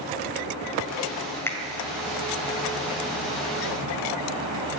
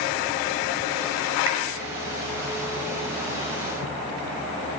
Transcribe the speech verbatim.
(no speech)